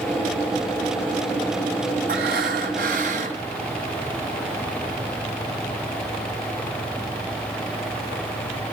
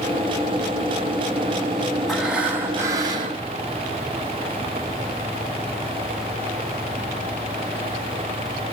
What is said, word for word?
(no speech)